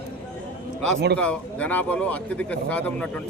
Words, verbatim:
రాష్ట్ర జనాభాలో అత్యధిక శాతం ఉన్నటువంటి